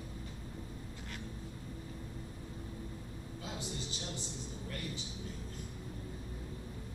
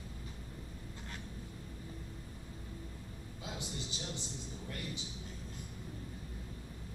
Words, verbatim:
The Bible says jealousy is the rage of man.